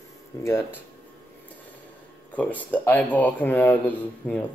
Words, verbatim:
We got, of course, the eyeball coming out of the, you know,